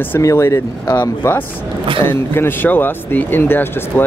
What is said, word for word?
A simulated um, bus and gonna show us the in-dash display.